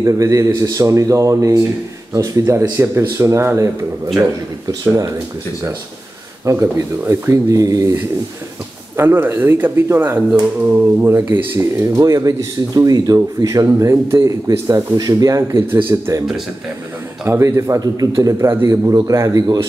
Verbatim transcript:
per vedere se sono idonei sì, a ospitare sia personale, certo, logico, personale in questo sì, caso. Sì. Ho capito. E quindi, allora, ricapitolando, Monachesi, voi avete istituito ufficialmente questa Croce Bianca il tre settembre. tre settembre avete fatto tutte le pratiche burocratiche